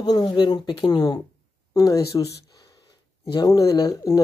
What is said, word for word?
Podemos ver un pequeño, uno de sus, ya una de las, una